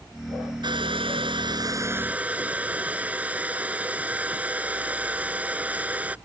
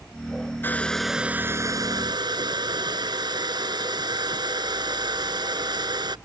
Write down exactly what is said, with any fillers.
(no speech)